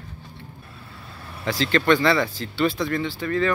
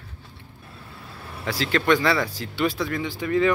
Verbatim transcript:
Así que pues nada, si tú estás viendo este video